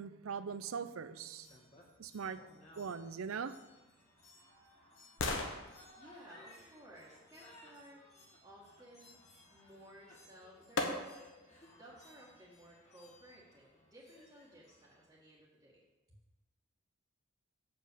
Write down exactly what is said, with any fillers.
problem solvers, smart ones, you know? Yeah, of course. Cats are often more self-directed. Dogs are often more cooperative. Different intelligence styles at the end of the day.